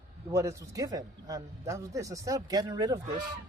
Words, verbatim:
what it was given, and that was this. Instead of getting rid of this,